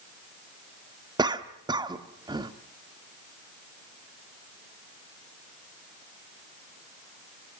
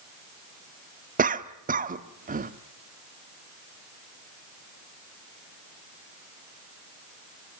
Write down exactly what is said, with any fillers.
(no speech)